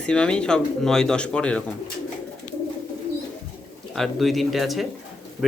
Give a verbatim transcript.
ম্যাক্সিমামই সব নয় দশ পর এরকম, আর দুই তিনটে আছে